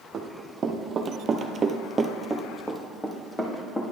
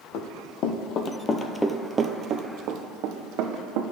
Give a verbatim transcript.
(no speech)